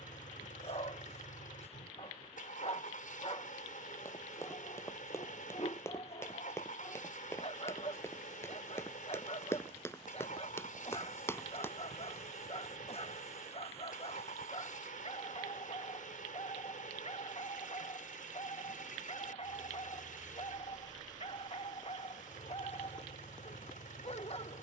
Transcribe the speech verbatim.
(no speech)